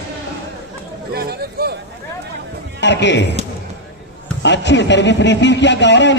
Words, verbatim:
अच्छी service receive किया गौरव